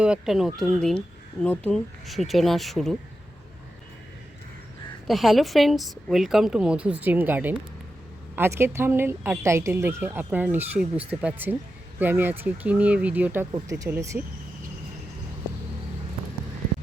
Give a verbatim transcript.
একটা নতুন দিন, নতুন সূচনার শুরু। তো hello friends, welcome to Madhu's dream garden. আজকের থাম্বনেল আর টাইটেল দেখে আপনারা নিশ্চয়ই বুঝতে পারছেন যে আমি আজকে কী নিয়ে ভিডিওটা করতে চলেছি।